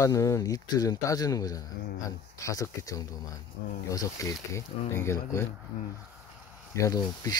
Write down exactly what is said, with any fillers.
하는 이틀은 따주는 거잖아. 음. 한 다섯 개 정도만, 음. 여섯 개 이렇게 음, 남겨놓고요. 음. 야, 너